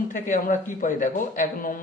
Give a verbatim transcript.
থেকে আমরা কি পাই দেখো, এক নম্বর